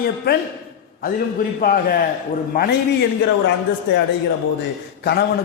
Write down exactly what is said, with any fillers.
பெண் அதிலும் குறிப்பாக ஒரு மனைவி என்கிற ஒரு அந்தஸ்தை அடைகிற போது கணவனுக்கு